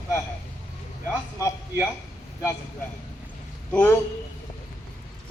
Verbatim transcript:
है या समाप्त किया जा सकता है। तो